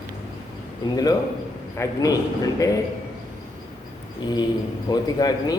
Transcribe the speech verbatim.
ఇందులో అగ్ని అంటే ఈ భౌతికాగ్ని,